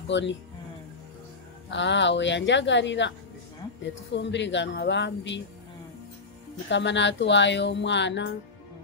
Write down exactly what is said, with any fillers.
boni ah oyanjagalira netufumbirigana abambi mukama n'atuwaayo omwana